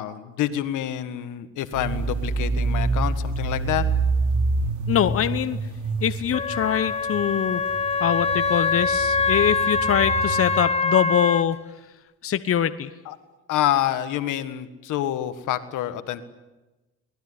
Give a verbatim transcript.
Did you mean if I'm duplicating my account, something like that? No, I mean, if you try to, uh, what they call this, if you try to set up double security. Uh, you mean two factor authentic?